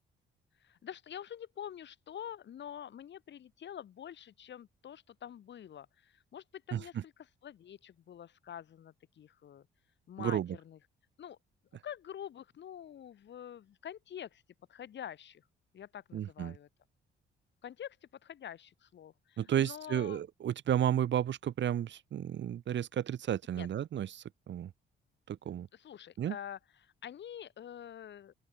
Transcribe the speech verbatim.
Да что я уже не помню что, но мне прилетело больше, чем то, что там было. Может быть, там несколько словечек было сказано таких, э, Грубо. матерных. Ну ну как грубых, ну, в в контексте подходящих. Я так Мгм. называю это. В контексте подходящих слов. Ну, то есть, Но э, у тебя мама и бабушка прям с м, резко отрицательно, Нет. да, относятся к тому такому? Слушай, Нет? э, они, э